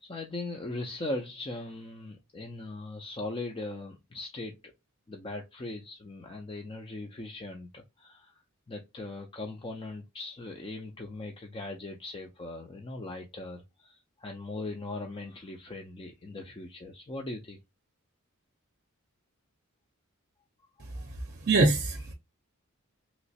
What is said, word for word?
So I think research um, in a solid uh, state, the batteries um, and the energy efficient that uh, components uh, aim to make a gadget safer, you know, lighter and more environmentally friendly in the future. So what do you think? Yes,